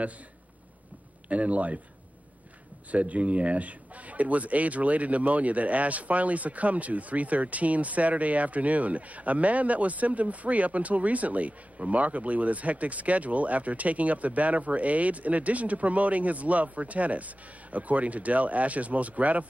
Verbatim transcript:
and in life, said Jeannie Ash. It was AIDS-related pneumonia that Ash finally succumbed to three thirteen Saturday afternoon. A man that was symptom-free up until recently, remarkably with his hectic schedule after taking up the banner for AIDS in addition to promoting his love for tennis. According to Dell, Ash's most gratifying